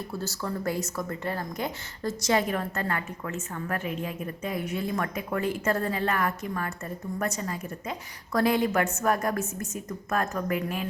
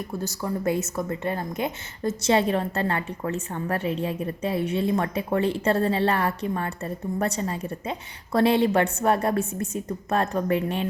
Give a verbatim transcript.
ಕುದಿಸ್ಕೊಂಡು ಬೇಯಿಸ್ಕೊಬಿಟ್ರೆ ನಮಗೆ ರುಚಿಯಾಗಿರುವಂಥ ನಾಟಿ ಕೋಳಿ ಸಾಂಬಾರು ರೆಡಿಯಾಗಿರುತ್ತೆ. ಯೂಶ್ವಲಿ ಮೊಟ್ಟೆ ಕೋಳಿ ಈ ಥರದನ್ನೆಲ್ಲ ಹಾಕಿ ಮಾಡ್ತಾರೆ, ತುಂಬ ಚೆನ್ನಾಗಿರುತ್ತೆ. ಕೊನೆಯಲ್ಲಿ ಬಡಿಸುವಾಗ ಬಿಸಿ ಬಿಸಿ ತುಪ್ಪ ಅಥವಾ ಬೆಣ್ಣೆ